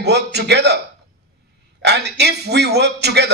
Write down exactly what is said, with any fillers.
work together. And if we work together,